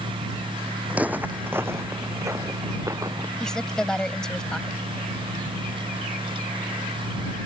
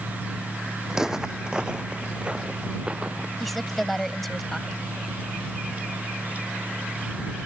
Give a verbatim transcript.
He slipped the letter into his pocket.